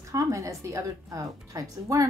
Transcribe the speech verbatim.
common as the other uh, types of worms.